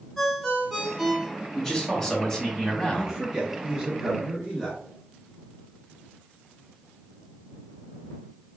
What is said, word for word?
We just saw someone sneaking around. Don't forget to use the perimeter elect.